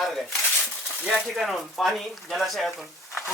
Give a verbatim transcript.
या ठिकाणाहून पाणी जलाशयातून